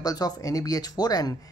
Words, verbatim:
examples of N A B H four and